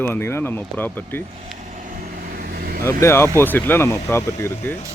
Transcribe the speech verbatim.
வந்தீங்கன்னா நம்ம ப்ராப்பர்ட்டி அப்படியே ஆப்போசிட்டில் நம்ம ப்ராப்பர்ட்டி இருக்குது.